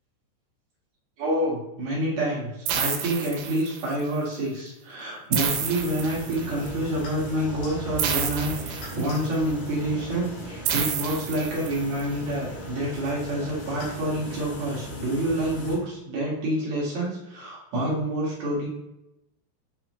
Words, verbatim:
Oh, many times. I think at least five or six. Mostly when I feel confused about my goals or when I want some inspiration, it works like a reminder that life has a part for each of us. Do you like books that teach lessons or more stories?